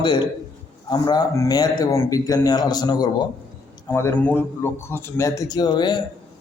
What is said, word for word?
আমাদের আমরা ম্যাথ এবং বিজ্ঞান নিয়ে আলোচনা করব। আমাদের মূল লক্ষ্য হচ্ছে ম্যাথে কীভাবে